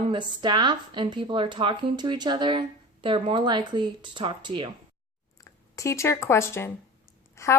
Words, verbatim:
When the staff and people are talking to each other, they're more likely to talk to you. Teacher question. How